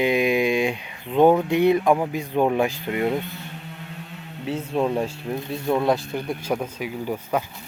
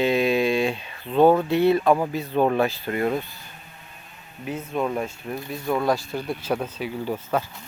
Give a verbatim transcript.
Ee, zor değil ama biz zorlaştırıyoruz. Biz zorlaştırıyoruz. Biz zorlaştırdıkça da sevgili dostlar